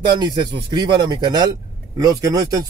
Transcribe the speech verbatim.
y se suscriban a mi canal. Los que no estén